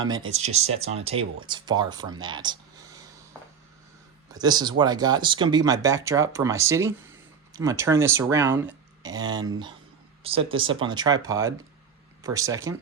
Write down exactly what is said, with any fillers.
It just sits on a table. It's far from that. But this is what I got. This is going to be my backdrop for my city. I'm going to turn this around and set this up on the tripod for a second.